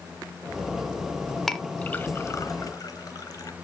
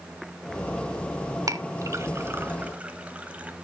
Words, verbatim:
(no speech)